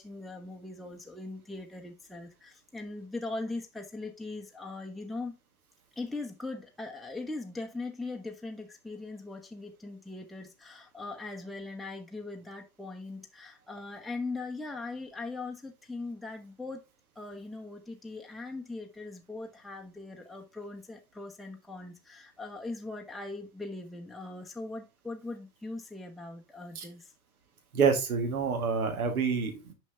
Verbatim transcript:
watching uh, movies also in theater itself. And with all these facilities, uh, you know it is good. Uh, uh, it is definitely a different experience watching it in theaters uh, as well, and I agree with that point. Uh, and uh, yeah, I I also think that both. Uh, you know, O T T and theaters both have their uh, pros, pros and cons, uh, is what I believe in. Uh, so, what what would you say about uh, this? Yes, you know, uh, every